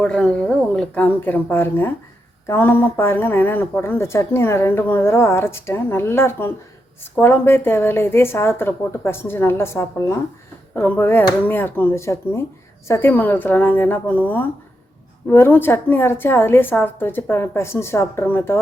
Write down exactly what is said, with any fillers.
போடுறது உங்களுக்கு காமிக்கிறேன் பாருங்கள், கவனமாக பாருங்கள். நான் என்னென்ன போடுறேன், இந்த சட்னி நான் ரெண்டு மூணு தடவை அரைச்சிட்டேன். நல்லாயிருக்கும், குழம்பே தேவையில்லை, இதே சாதத்தில் போட்டு பிசைஞ்சு நல்லா சாப்பிட்லாம். ரொம்பவே அருமையாக இருக்கும் இந்த சட்னி. சத்தியமங்கலத்தில் நாங்கள் என்ன பண்ணுவோம், வெறும் சட்னி அரைச்சி அதிலே சாதத்தை வச்சு பிசைஞ்சு சாப்பிட்றோமே தவிர